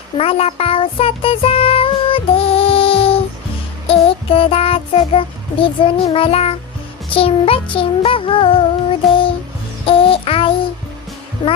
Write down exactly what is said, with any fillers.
मला पावसात जाऊ दे एकदाच ग भिजून मला चिंब चिंब होऊ दे. ए आई